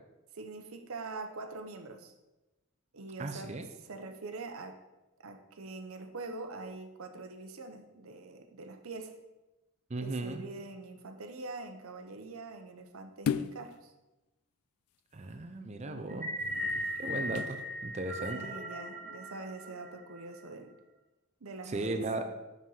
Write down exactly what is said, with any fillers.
significa cuatro miembros. Y, o Ah, sea, sí. se refiere a, a que en el juego hay cuatro divisiones de, de las piezas, que se Ujú. dividen en infantería, en caballería, en elefantes y en carros. Ah, mira vos. Qué buen dato. Interesante. Sí, ya, ya sabes ese dato curioso del, del Sí, ajedrez. nada.